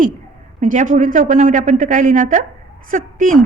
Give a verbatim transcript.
म्हणजे या पुढील चौकोनामध्ये आपण तर काय लिहिणार तर तीन